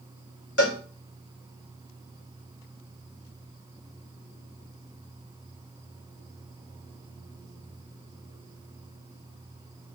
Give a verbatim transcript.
(no speech)